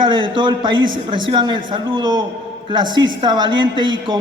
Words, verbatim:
de todo el país reciban el saludo clasista, valiente y con